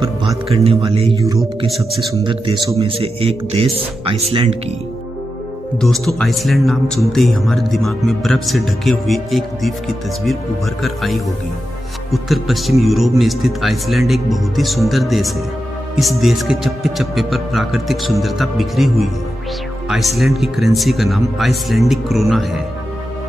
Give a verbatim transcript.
पर बात करने वाले यूरोप के सबसे सुंदर देशों में से एक देश आइसलैंड की। दोस्तों, आइसलैंड नाम सुनते ही हमारे दिमाग में बर्फ से ढके हुए एक द्वीप की तस्वीर उभर कर आई होगी। उत्तर पश्चिम यूरोप में स्थित आइसलैंड एक बहुत ही सुंदर देश है। इस देश के चप्पे चप्पे पर प्राकृतिक सुंदरता बिखरी हुई है। आइसलैंड की करेंसी का नाम आइसलैंडिक क्रोना है।